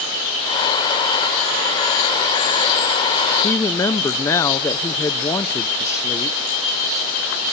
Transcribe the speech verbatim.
He remembered now that he had wanted to sleep.